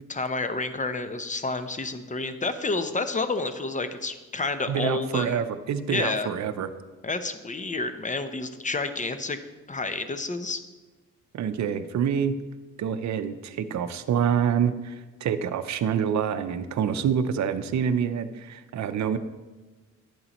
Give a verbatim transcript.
time I got reincarnated as a slime, season three, and that feels that's another one that feels like it's kind of been old out forever. And, it's been yeah, out forever. That's weird, man. With these gigantic hiatuses. Okay, for me, go ahead and take off Slime, take off Shangela and Konosuba because I haven't seen him yet. I have no